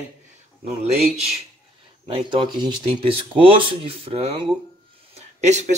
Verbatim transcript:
no leite, né? Então aqui a gente tem pescoço de frango. Esse